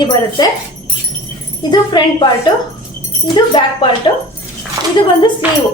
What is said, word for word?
ಬರುತ್ತೆ. ಇದು front part, ಇದು ಬ್ಯಾಕ್ ಪಾರ್ಟು, ಇದು ಬಂದು ಸ್ಲೀವು.